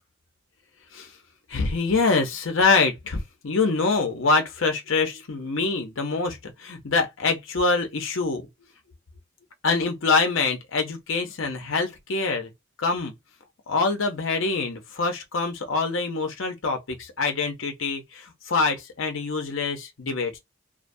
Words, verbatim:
Yes, right. You know what frustrates me the most? The actual issue. Unemployment, education, healthcare come all the very end. First comes all the emotional topics, identity, fights, and useless debates.